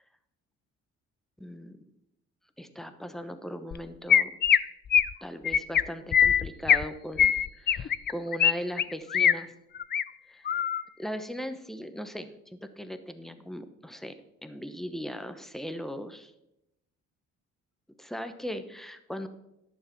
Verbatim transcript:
mm, está pasando por un momento tal vez bastante complicado con, con una de las vecinas. La vecina en sí, no sé, siento que le tenía como, no sé, envidia, celos. Sabes que cuando